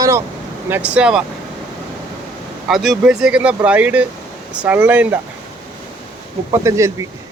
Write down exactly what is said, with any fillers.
നെക്സാവ അത് ഉപയോഗിച്ചേക്കുന്ന ബ്രൈഡ് സൺലൈൻ്റെ മുപ്പത്തഞ്ച് L P